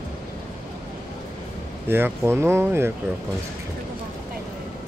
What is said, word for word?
エアコンのエアコン好き。